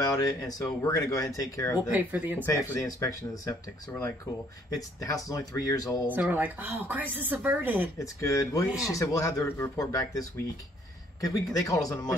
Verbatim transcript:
about it, and so we're going to go ahead and take care we'll of the... We'll pay for the inspection. We'll pay for the inspection of the septic. So we're like, cool. It's the house is only three years old. So we're like, oh, crisis averted. It's good. Well, yeah. She said we'll have the report back this week. Because we they called us on a Monday.